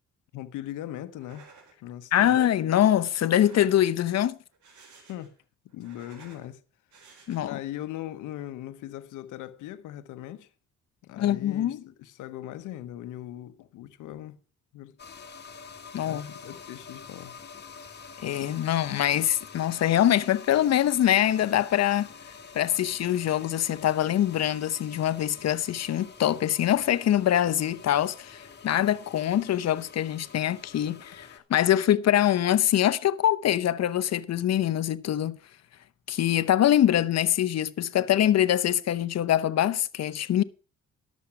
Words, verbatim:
Rompi o ligamento, né? No acidente. Ai, nossa, deve ter doído, viu? Hum, doeu demais. Não. Aí eu não, não, não fiz a fisioterapia corretamente. Aí est- Uhum. estragou mais ainda. O, o último é um. É, Não. é triste de falar. É, não, mas, nossa, realmente, mas pelo menos, né, ainda dá pra, pra assistir os jogos, assim, eu tava lembrando, assim, de uma vez que eu assisti um top, assim, não foi aqui no Brasil e tal, nada contra os jogos que a gente tem aqui, mas eu fui pra um, assim, eu acho que eu contei já pra você e pros meninos e tudo, que eu tava lembrando nesses dias, por isso que eu até lembrei das vezes que a gente jogava basquete.